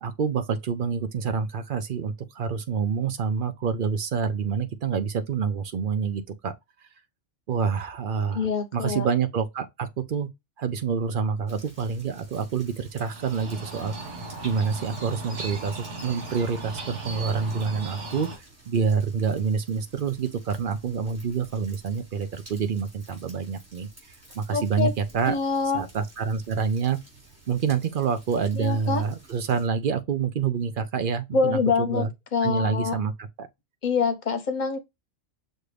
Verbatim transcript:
Aku bakal coba ngikutin saran Kakak sih untuk harus ngomong sama keluarga besar, di mana kita nggak bisa tuh nanggung semuanya gitu, Kak. Wah, eee, Iya, makasih Kak. banyak loh, Kak. Aku tuh habis ngobrol sama Kakak tuh paling nggak atau aku lebih tercerahkan lah gitu soal gimana sih aku harus memprioritas memprioritaskan pengeluaran bulanan aku biar nggak minus-minus terus gitu, karena aku nggak mau juga kalau misalnya paylater-ku jadi makin tambah banyak nih. Makasih Oke, banyak ya, Kak, Kak. atas saran-sarannya. Mungkin nanti kalau aku ada Iya, Kak. kesusahan lagi aku mungkin hubungi Kakak ya, mungkin Boleh aku banget, coba tanya lagi Kak. sama Kakak. Iya, Kak, senang